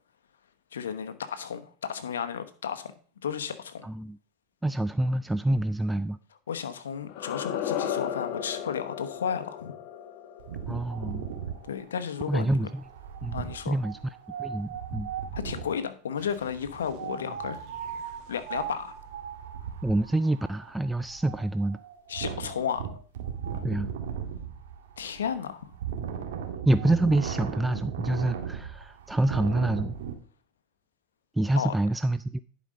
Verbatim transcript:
就是那种大葱，大葱丫那种大葱，都是小葱。嗯，那小葱呢？小葱你平时买吗？我小葱主要是我自己做饭，我吃不了，都坏了。哦，对，但是如果那个我感觉我这，啊，嗯，你说这里买葱还挺贵的。嗯，还挺贵的，我们这可能一块五两根儿，两两把我们这一把还要四块多呢。小葱啊！对呀、天呐，也不是特别小的那种，就是长长的那种，底下是哦，白的，上面是绿。